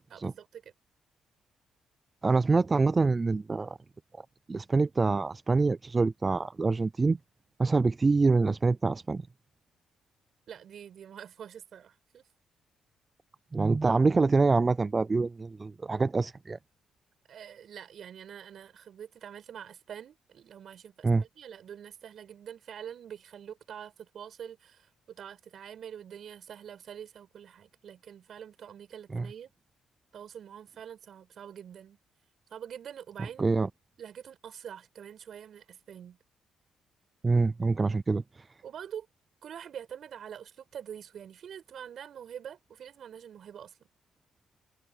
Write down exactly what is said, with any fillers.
اه بالظبط. بالظبط كده. انا سمعت عامه ان ال- الاسباني بتاع اسبانيا، سوري، بتاع الارجنتين اسهل بكتير من الاسباني بتاع اسبانيا. لا دي دي ما اعرفهاش الصراحه. يعني بتاع امريكا اللاتينيه عامه بقى بيقول ان الحاجات اسهل يعني. آه لا يعني انا انا خبرتي اتعاملت مع اسبان اللي هم عايشين في مم. اسبانيا، لا دول ناس سهله جدا فعلا، بيخلوك تعرف تتواصل وتعرف تتعامل، والدنيا سهله وسلسه وكل حاجه. لكن فعلا بتوع امريكا مم. اللاتينيه التواصل معاهم فعلا صعب، صعب جدا، صعب جدا. وبعدين اوكي. لهجتهم اسرع كمان شويه من الاسبان. مم. ممكن عشان كده. وبرضه كل واحد بيعتمد على اسلوب تدريسه، يعني في ناس بتبقى عندها الموهبه وفي ناس ما عندهاش الموهبه اصلا.